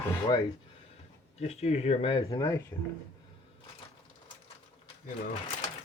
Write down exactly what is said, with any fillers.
of ways. Just use your imagination. You know,